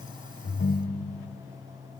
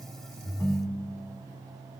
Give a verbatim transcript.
(no speech)